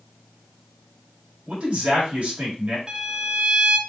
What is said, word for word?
What did Zacchaeus think next?